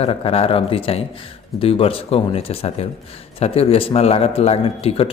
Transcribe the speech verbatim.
र करार अवधि चाहिँ दुई वर्षको हुनेछ साथीहरु। साथीहरु यसमा लागत लाग्ने टिकट